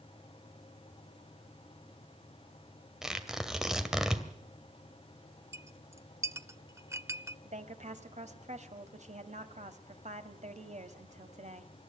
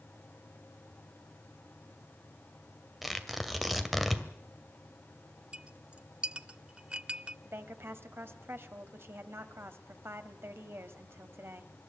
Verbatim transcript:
The banker passed across the threshold which he had not crossed for five and thirty years until today.